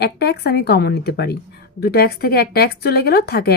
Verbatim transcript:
একটা এক্স আমি কমন নিতে পারি। দুটো এক্স থেকে একটা এক্স চলে গেল, থাকে